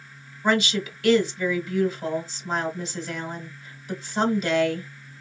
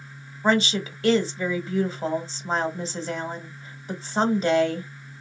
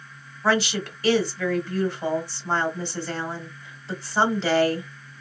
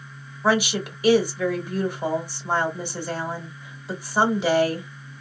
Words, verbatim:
"Friendship is very beautiful," smiled Missus Allen, "but some day